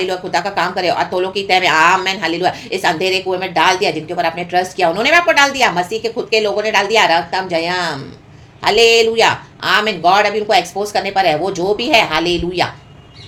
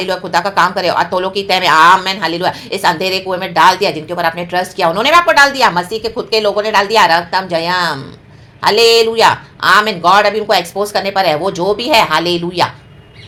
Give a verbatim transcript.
Hallelujah, खुदा का काम करे और तोलों की तह में, आमेन, हालेलुया, इस अंधेरे कुएं में डाल दिया। जिनके ऊपर आपने ट्रस्ट किया उन्होंने आपको डाल दिया, मसीह के खुद के लोगों ने डाल दिया। रक्तम जयम, हालेलुया, आमीन। गॉड अभी उनको एक्सपोज करने पर है, वो जो भी है, हालेलुया,